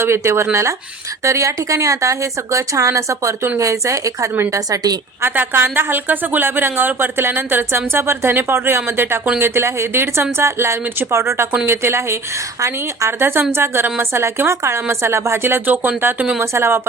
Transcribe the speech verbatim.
येते वरणाला। तर या ठिकाणी आता हे सगळं छान असं परतून घ्यायचं आहे एखाद मिनिटासाठी। आता कांदा हलकासा गुलाबी रंगावर परतल्यानंतर चमचाभर धने पावडर यामध्ये टाकून घेतलेला आहे, दीड चमचा लाल मिरची पावडर टाकून घेतलेला आहे आणि अर्धा चमचा गरम मसाला किंवा काळा मसाला, भाजीला जो कोणता तुम्ही मसाला वापर